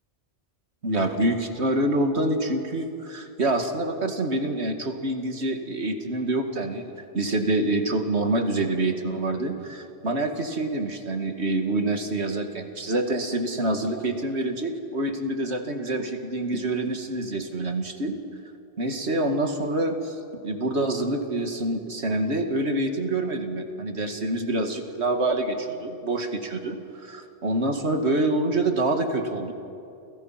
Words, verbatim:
Ya, büyük ihtimal öyle oldu, hani, çünkü ya, aslına bakarsan benim, eee, çok bir İngilizce e eğitimim de yoktu, hani. Lisede, eee, çok normal düzeyde bir eğitimim vardı. Bana herkes şey demişti, hani, eee, bu üniversiteyi yazarken, işte, "Zaten size bir sene hazırlık eğitimi verilecek. O eğitimde de zaten güzel bir şekilde İngilizce öğrenirsiniz." diye söylenmişti. Neyse, ondan sonra, eee, burada hazırlık, eee, sın senemde öyle bir eğitim görmedim ben. Hani, derslerimiz birazcık laubali geçiyordu, boş geçiyordu. Ondan sonra böyle olunca da daha da kötü oldum.